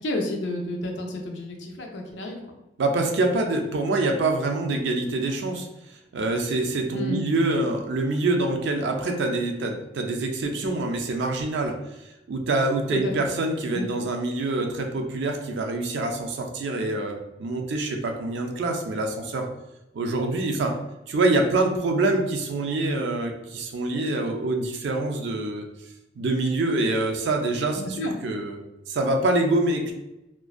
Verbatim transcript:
aussi de de d'atteindre cet objectif-là, quoi qu'il arrive, quoi. Bah, parce qu'il y a pas de pour moi, il y a pas vraiment d'égalité des chances. Heu, c'est c'est ton Mmh. milieu, heu, le milieu dans lequel après tu as des tu as tu as des exceptions, hein, mais c'est marginal. Où tu as où tu as Tout une à fait. personne qui va être dans un milieu, heu, très populaire, qui va réussir à s'en sortir et heu, monter je sais pas combien de classes, mais l'ascenseur aujourd'hui enfin, tu vois, il y a plein de problèmes qui sont liés, heu, qui sont liés aux aux différences de de milieux et heu, ça déjà, c'est Bien sûr sûr. que ça va pas les gommer.